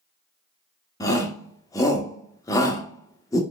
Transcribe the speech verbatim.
(no speech)